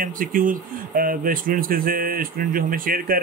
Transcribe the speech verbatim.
MCQs students के student जो हमें शेयर कर